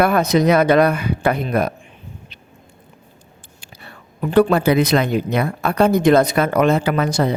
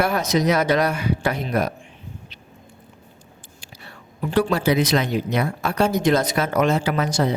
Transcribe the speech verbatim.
hasilnya adalah tak hingga. Untuk materi selanjutnya akan dijelaskan oleh teman saya.